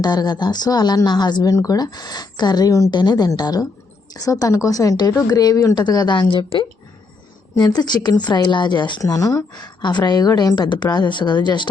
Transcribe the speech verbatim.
తింటారు కదా, సో అలా నా హస్బెండ్ కూడా కర్రీ ఉంటేనే తింటారు. సో తన కోసం ఏంటంటే గ్రేవీ ఉంటుంది కదా అని చెప్పి నేనైతే చికెన్ ఫ్రైలా చేస్తున్నాను. ఆ ఫ్రై కూడా ఏం పెద్ద ప్రాసెస్ కదా, జస్ట్